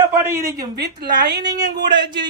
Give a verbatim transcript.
படிக்கும் வித் லைனிங்கும் கூட